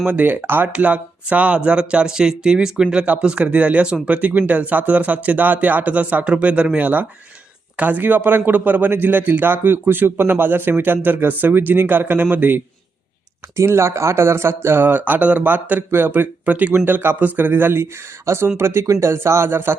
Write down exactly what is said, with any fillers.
मध्ये आठ लाख सहा हजार चारशे तेवीस क्विंटल कापूस खरेदी झाली असून प्रति क्विंटल सात हजार सातशे दहा ते आठ हजार साठ रुपये दर मिळाला। खाजगी व्यापाऱ्यांकडून परभणी जिल्ह्यातील दहा कृषी उत्पन्न बाजार समित्यांतर्गत सव्वीस जिनिंग कारखान्यामध्ये तीन लाख आठ हजार सात आठ हजार बहात्तर प्रति क्विंटल कापूस खरेदी झाली असून प्रति क्विंटल सहा हजार सात